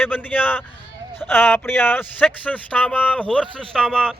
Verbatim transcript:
ਜਥੇਬੰਦੀਆਂ, ਆਪਣੀਆਂ ਸਿੱਖ ਸੰਸਥਾਵਾਂ, ਹੋਰ ਸੰਸਥਾਵਾਂ